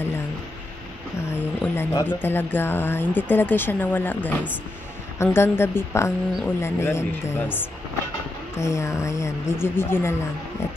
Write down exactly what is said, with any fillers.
lang. Uh, yung ulan, hindi talaga, hindi talaga siya nawala, guys. Hanggang gabi pa ang ulan na yan, guys. Kaya, ayan, video-video na lang. At